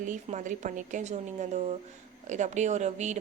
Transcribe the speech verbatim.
Leaf மாதிரி பண்ணியிருக்கேன். So நீங்கள் அந்த இது அப்படியே ஒரு வீடு